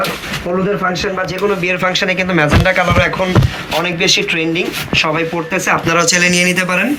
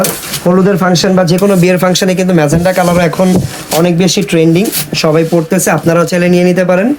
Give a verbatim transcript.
হলুদের ফাংশন বা যে কোনো বিয়ের ফাংশনে কিন্তু ম্যাজেন্টা কালার এখন অনেক বেশি ট্রেন্ডিং, সবাই পড়তেছে, আপনারাও চাইলে নিয়ে নিতে পারেন।